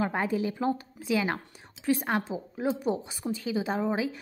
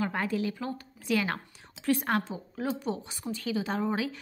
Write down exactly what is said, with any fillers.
أربعة ديال لي بلونط مزيانة بلس ان بو. لو بو خصكم تحيدو ضروري